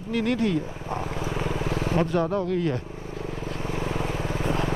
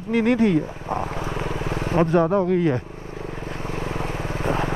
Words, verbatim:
इतनी नहीं थी, अब ज़्यादा हो गई है।